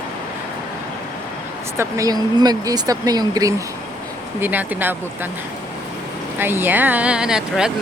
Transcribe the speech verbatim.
Stop na yung, mag-stop na yung green. Hindi natin naabutan. Ayan, at red